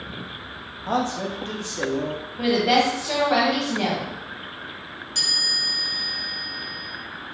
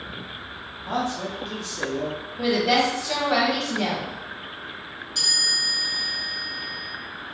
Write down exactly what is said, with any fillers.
Hans, what did he say? Uh, For the best sterile remedies, no.